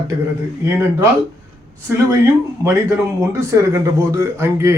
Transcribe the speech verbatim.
காட்டுகிறது. ஏனென்றால் சிலுவையும் மனிதனும் ஒன்று சேருகின்ற போது அங்கே